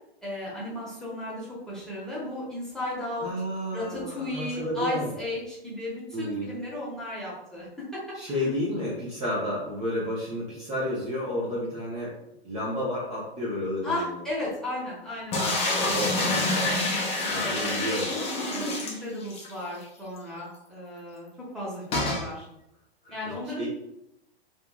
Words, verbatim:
Eee, animasyonlarda çok başarılı. Bu Inside Out, A! Ratatouille, Ice Hatırladım. Age gibi Hı bütün hı. filmleri onlar yaptı. Şey değil mi Pixar'da? Bu böyle başında Pixar yazıyor. Orada bir tane lamba var. Atlıyor böyle Hah! ığırından. Evet, aynen, aynen öyle. O. Tamam, onu biliyorum. Incredibles var sonra. Eee, çok fazla filmi var. Yani onların Şey